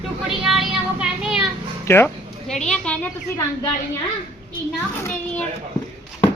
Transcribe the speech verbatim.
ਟੁਕੜੀਆਂ ਵਾਲੀਆਂ ਉਹ ਕਹਿੰਦੇ ਆ ਕਿਆ ਜਿਹੜੀਆਂ ਕਹਿੰਦੇ ਤੁਸੀਂ ਰੰਗ ਵਾਲੀਆਂ ਟੀਨਾ ਕਿੰਨੇ ਦੀਆਂ